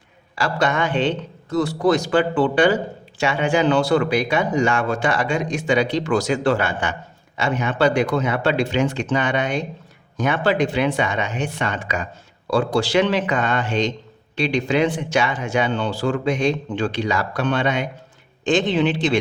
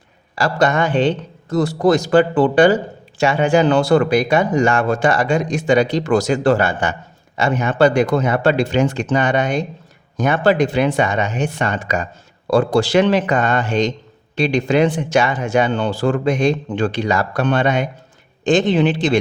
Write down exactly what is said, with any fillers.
अब कहा है कि उसको इस पर टोटल चार हज़ार नौ सौ रुपये का लाभ होता अगर इस तरह की प्रोसेस दोहराता। अब यहाँ पर देखो, यहाँ पर डिफरेंस कितना आ रहा है, यहाँ पर डिफरेंस आ रहा है सात का, और क्वेश्चन में कहा है कि डिफरेंस चार हज़ार नौ सौ रुपये है जो कि लाभ कमा रहा है। एक यूनिट की